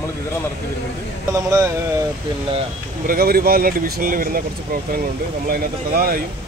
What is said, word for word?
നമ്മൾ വിതരണം നടത്തി വരുന്നുണ്ട്. നമ്മുടെ പിന്നെ മൃഗപരിപാലന ഡിവിഷനിൽ വരുന്ന കുറച്ച് പ്രവർത്തനങ്ങളുണ്ട്. നമ്മൾ അതിനകത്ത് പ്രധാനമായും